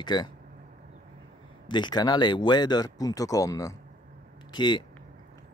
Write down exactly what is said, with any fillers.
del canale weather punto com che